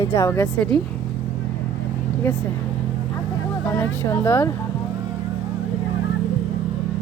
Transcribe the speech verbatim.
এই যাও গেছেরই, ঠিক আছে, অনেক সুন্দর।